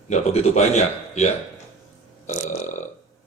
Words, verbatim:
nggak begitu banyak ya. Uh,